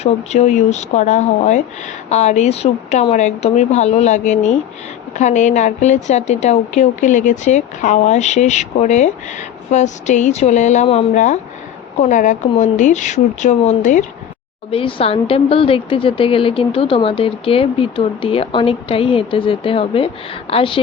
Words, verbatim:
সবজিও ইউজ করা হয়। আর এই স্যুপটা আমার একদমই ভালো লাগেনি। এখানে নারকেলের চাটনিটা ওকে ওকে লেগেছে। খাওয়া শেষ করে ফার্স্টেই চলে এলাম আমরা কোণার্ক মন্দির, সূর্য মন্দির। তবে এই সান টেম্পল দেখতে যেতে গেলে কিন্তু তোমাদেরকে ভিতর দিয়ে অনেকটাই হেঁটে যেতে হবে। আর